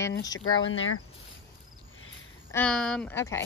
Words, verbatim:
managed to grow in there. Um, okay,